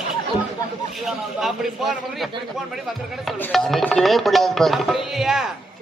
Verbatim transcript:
அப்படி போன் பண்ணி இப்படி போன் பண்ணி வந்திருக்கேன்னு சொல்லுங்க. அப்படி இல்லையா?